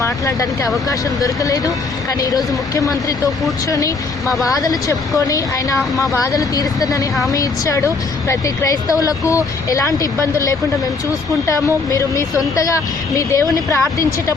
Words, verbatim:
మాట్లాడడానికి అవకాశం దొరకలేదు. కానీ ఈరోజు ముఖ్యమంత్రితో కూర్చొని మా బాధలు చెప్పుకొని ఆయన మా బాధలు తీరుస్తానని హామీ ఇచ్చాడు. ప్రతి క్రైస్తవులకు ఎలాంటి ఇబ్బందులు లేకుండా మేము చూసుకుంటాము. మీరు మీ సొంతగా మీ దేవుని ప్రార్థించేటప్పుడు